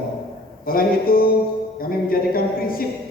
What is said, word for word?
Selain itu, kami menjadikan prinsip